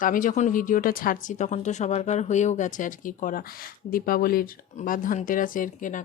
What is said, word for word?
তো আমি যখন ভিডিওটা ছাড়ছি তখন তো সবারকার হয়েও গেছে আর কি করা, দীপাবলির বা ধনতেরাসের কেনা